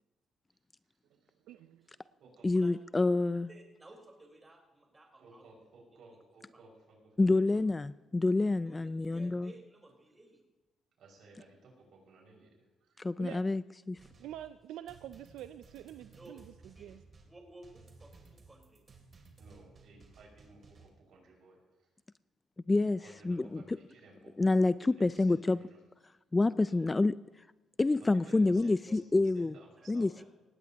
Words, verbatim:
You uh Dolena, Dole and, and Miondo. I dey talk okok una no hear. Coconut avec chief. The man, the man that cook this way. Let me see. Let me no. let me just hear. What what move for Pupu country? No, hey, I big move for Pupu country boy. Yes, now like two percent go chop. One person now even francophone when they see Aero when they see